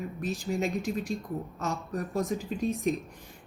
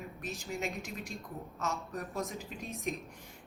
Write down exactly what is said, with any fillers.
बीच में नेगेटिविटी को आप पॉजिटिविटी से